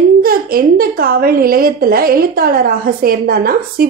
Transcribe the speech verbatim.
எந்த எந்த காவல் நிலையத்துல எழுத்தாளராக சேர்ந்தானா?